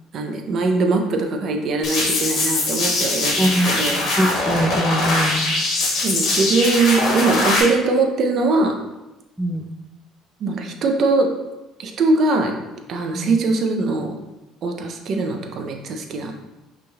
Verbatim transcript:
なんでマインドマップとか書いてやらないといけないなと思ってはいるんですけど、自分が今隠れと思ってるのは、うん、なんか人と人があの成長するのを助けるのとかめっちゃ好きな